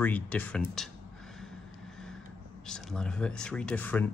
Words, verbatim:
three different, just a lot of it, three different